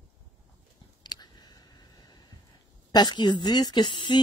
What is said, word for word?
Parce qu'ils se disent que si